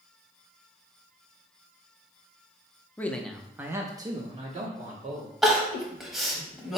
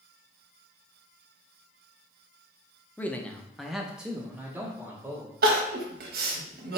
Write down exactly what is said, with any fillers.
Really now, I have two, and I don't want both.